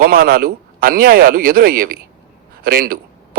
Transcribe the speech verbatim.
అవమానాలు, అన్యాయాలు ఎదురయ్యేవి. రెండు